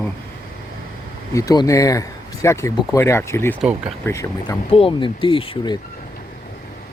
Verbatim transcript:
І то не в всяких букварях чи листовках пишемо, ми там помним, тисячу років.